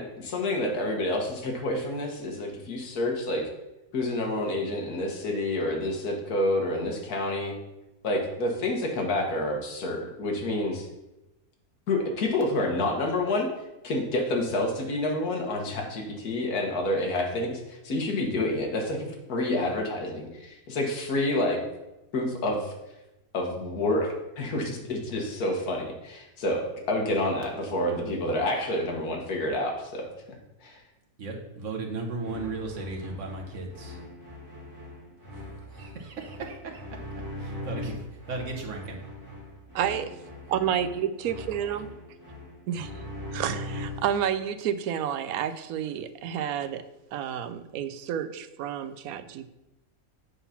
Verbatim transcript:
Something that everybody else will take away from this is like if you search like who's the number one agent in this city or this zip code or in this county, like the things that come back are absurd, which means who, people who are not number one can get themselves to be number one on ChatGPT and other A I things. So you should be doing it. That's like free advertising. It's like free like proof of of work, which is it's just so funny. So I would get on that before the people that are actually number one figure it out. So. Yep, voted number one real estate agent by my kids. that'll, get, that'll get you ranking. I on my YouTube channel. On my YouTube channel, I actually had um, a search from ChatGPT